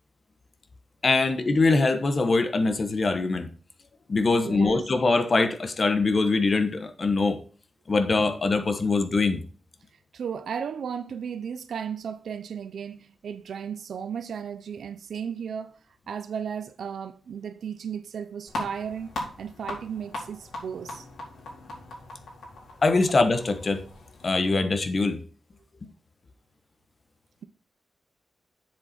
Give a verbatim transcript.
and it will help us avoid unnecessary argument, because most of our fight started because we didn't uh, know what the other person was doing. True, I don't want to be these kinds of tension again. It drains so much energy, and same here, as well as um, the teaching itself was tiring, and fighting makes it worse. I will start the structure, uh, you add the schedule.